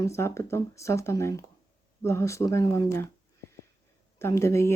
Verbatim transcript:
запитом Салтаненко. Благословен вам дня. Там, де ви є.